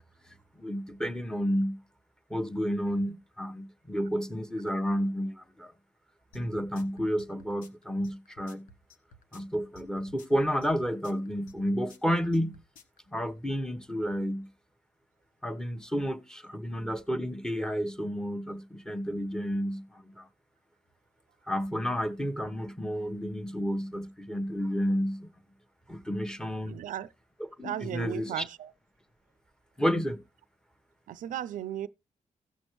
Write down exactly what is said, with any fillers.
with depending on what's going on and the opportunities around me and uh, things that I'm curious about that I want to try and stuff like that. So for now, that's how it has been for me. But currently, I've been into like I've been so much I've been understanding A I so much, artificial intelligence, and uh, uh, for now, I think I'm much more leaning towards artificial intelligence, automation, That that's your new businesses. passion. What do you say? I said that's your new.